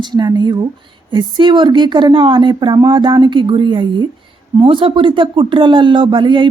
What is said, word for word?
నీవు ఎస్సీ వర్గీకరణ అనే ప్రమాదానికి గురి అయ్యి మోసపూరిత కుట్రలలో బలి అయి